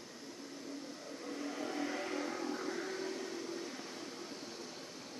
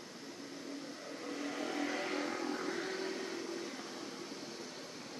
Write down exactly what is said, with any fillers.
(no speech)